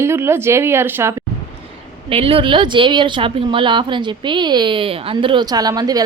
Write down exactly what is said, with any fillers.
నెల్లూరులో JVR shopping నెల్లూరులో JVR shopping mall offer అని చెప్పి అందరూ చాలామంది